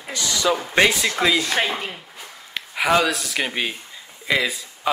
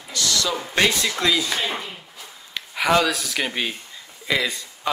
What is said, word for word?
So basically, how this is going to be is